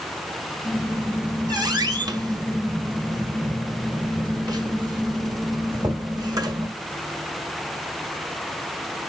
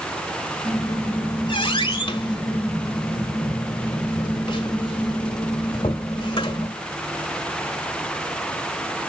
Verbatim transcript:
(no speech)